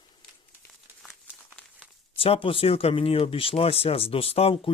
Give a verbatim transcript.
Ця посилка мені обійшлася з доставкою